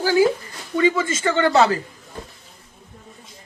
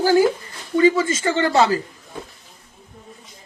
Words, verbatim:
কুড়ি পঁচিশটা করে পাবে।